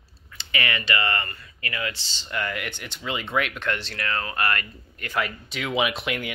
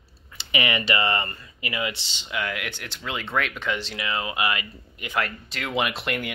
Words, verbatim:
and um, you know, it's uh, it's it's really great because, you know, uh, if I do want to clean the